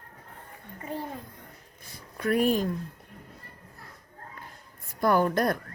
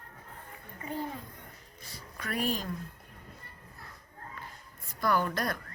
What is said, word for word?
Cream. Cream. It's powder.